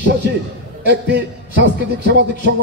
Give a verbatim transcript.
একটি সাংস্কৃতিক সামাজিক সংগঠন